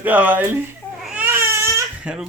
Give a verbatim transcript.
Grava ele.